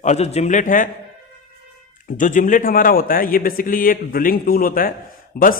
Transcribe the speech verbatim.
और जो जिमलेट है, जो जिमलेट हमारा होता है ये बेसिकली एक ड्रिलिंग टूल होता है। बस